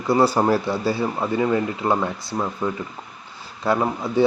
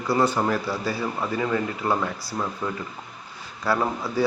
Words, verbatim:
എടുക്കുന്ന സമയത്ത് അദ്ദേഹം അതിനു വേണ്ടിയിട്ടുള്ള മാക്സിമം എഫേർട്ട് എടുക്കും. കാരണം അദ്ദേഹം